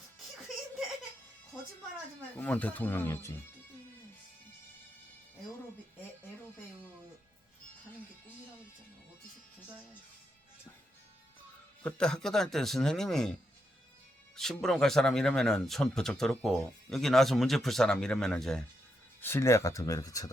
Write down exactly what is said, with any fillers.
키고 있네. 거짓말하지 말고. 꿈은 대통령이었지. 에어로 에, 에로배우 하는 게 꿈이라고 그랬잖아. 어디서 불가야. 그때 학교 다닐 때 선생님이 심부름 갈 사람 이러면은 손 버쩍 들었고 여기 나와서 문제 풀 사람 이러면은 이제 실내악 같은 거 이렇게 쳐다.